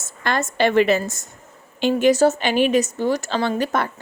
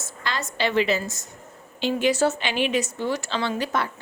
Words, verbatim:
as evidence in case of any dispute among the partners.